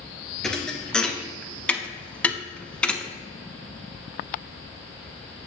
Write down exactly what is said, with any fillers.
(no speech)